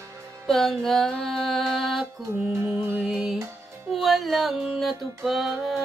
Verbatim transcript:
Pangako'y walang natupad.